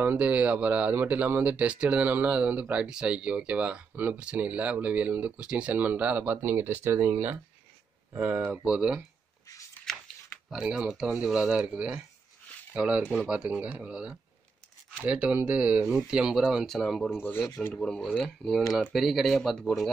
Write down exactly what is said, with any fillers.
வந்து அப்புறம் அது மட்டும் இல்லாமல் வந்து டெஸ்ட் எழுதினோம்னா அது வந்து ப்ராக்டிஸ் ஆகிக்கும். ஓகேவா, ஒன்றும் பிரச்சனை இல்லை. உளவியல் வந்து கொஸ்டின் சென்ட் பண்ணுறேன், அதை பார்த்து நீங்கள் டெஸ்ட் எழுதினீங்கன்னா போதும். பாருங்கள், மொத்தம் வந்து இவ்வளோ தான் இருக்குது. எவ்வளோ இருக்குன்னு பார்த்துக்குங்க. இவ்வளோதான் ரேட்டு வந்து நூற்றி ஐம்பது ரூபா வந்துச்சு நான் போடும்போது, பிரிண்ட் போடும்போது. நீங்கள் வந்து நான் பெரிய கடையாக பார்த்து போடுங்க.